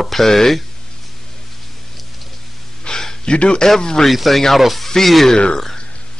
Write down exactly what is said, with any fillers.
pay. You do everything out of fear.